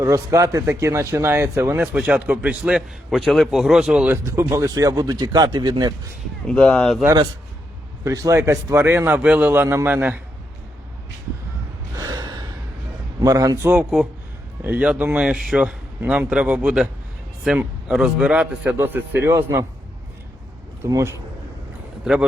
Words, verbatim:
Розкати такі починаються. Вони спочатку прийшли, почали погрожували, думали, що я буду тікати від них. Да, зараз прийшла якась тварина, вилила на мене марганцовку. Я думаю, що нам треба буде з цим розбиратися досить серйозно, тому що треба